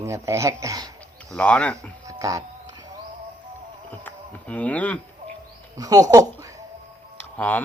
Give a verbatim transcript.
เหงื่อแตกร้อนอ่ะอากาศหืมโอ้หอม